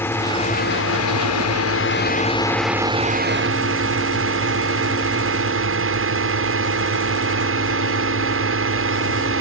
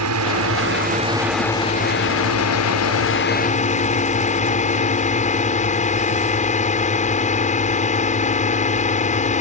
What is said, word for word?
(no speech)